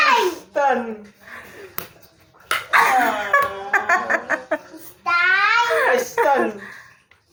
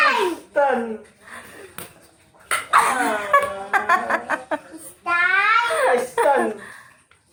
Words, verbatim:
Stan. Stan. Stan.